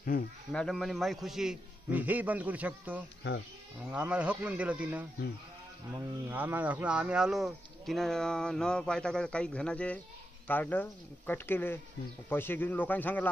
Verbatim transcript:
Madam म्हणे माई खुशी मी हेही बंद करू शकतो. मग आम्हाला हकलून दिलं तिनं. मग आम्हाला हकलून आम्ही आलो. तिनं न पाहता काही घनाचे कार्ड कट केले. पैसे घेऊन लोकांनी सांगितलं